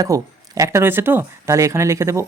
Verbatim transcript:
দেখো একটা রয়েছে তো, তাহলে এখানে লিখে দেবো